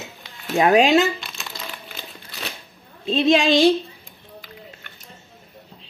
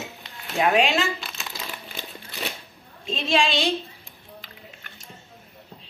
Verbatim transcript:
¿Ya ven? Y de ahí